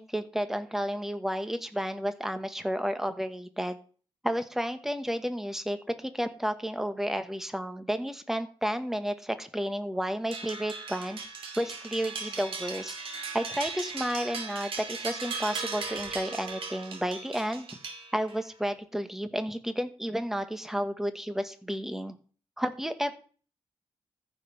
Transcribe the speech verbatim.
insisted on telling me why each band was amateur or overrated. I was trying to enjoy the music, but he kept talking over every song. Then he spent ten minutes explaining why my favorite band was clearly the worst. I tried to smile and nod, but it was impossible to enjoy anything. By the end, I was ready to leave, and he didn't even notice how rude he was being. Have you ever